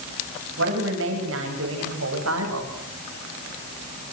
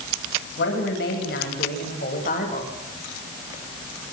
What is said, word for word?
What are the remaining nine books in the Holy Bible?